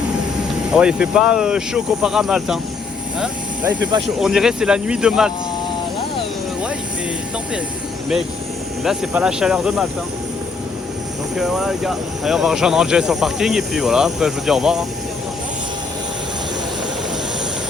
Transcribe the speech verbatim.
Ah ouais, il fait pas euh, chaud comparé à Malte. Hein. Hein là, il fait pas chaud. On dirait c'est la nuit de Malte. Ah, là, euh, ouais, il fait tempéré. Mec, là, c'est pas la chaleur de Malte. Hein. Donc euh, voilà, les gars. Allez, on va rejoindre Angel sur le parking et puis voilà. Après, je vous dis au revoir. Hein.